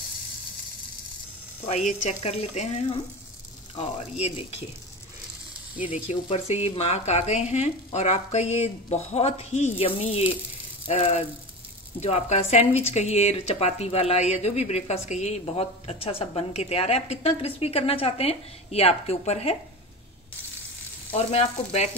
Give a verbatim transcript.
तो आइए चेक कर लेते हैं हम। और ये देखिए, ये देखिए ऊपर से ये मार्क आ गए हैं और आपका ये बहुत ही यमी ये आ, जो आपका सैंडविच कहिए, चपाती वाला या जो भी ब्रेकफास्ट कहिए, बहुत अच्छा सा बन के तैयार है। आप कितना क्रिस्पी करना चाहते हैं ये आपके ऊपर है। और मैं आपको बैक